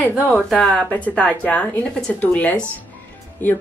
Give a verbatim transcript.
Εδώ τα πετσετάκια είναι πετσετούλες, οι